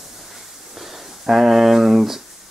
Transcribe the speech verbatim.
And